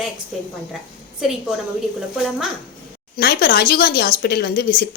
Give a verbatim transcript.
Explain பண்ணுறேன். சரி, இப்போ நம்ம வீடியோக்குள்ளே போகலாமா? நான் இப்போ ராஜீவ்காந்தி ஹாஸ்பிட்டல் வந்து விசிட்